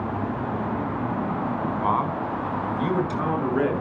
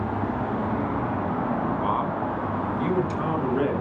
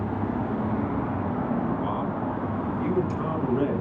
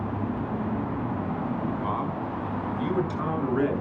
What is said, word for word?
Bob, you and Tom are ready.